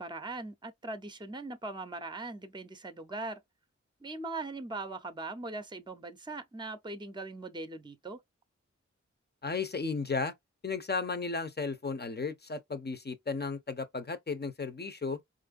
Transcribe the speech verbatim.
paraan at tradisyonal na pamamaraan depende sa lugar. May mga halimbawa ka ba mula sa ibang bansa na pwedeng gawing modelo dito? Ay sa India, pinagsama nila ang cellphone alerts at pagbisita ng tagapaghatid ng serbisyo